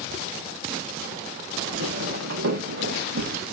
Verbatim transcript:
(no speech)